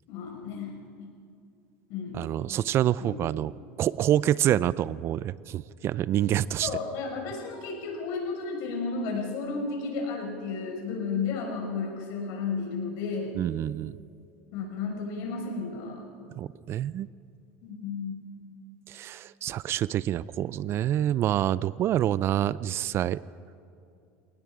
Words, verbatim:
まあね。うん、あの、そちらの方が、あの、高潔やなと思うね。いや、人間として。そう、私も結局追い求めてるものが理想論的であるっていう部分では、まあ、暴力性をはらんでいるので、うんうんうん。まあ、なんとも言えませんが。なるほどね。うん、搾取的な構図ね。まあ、どこやろうな、実際。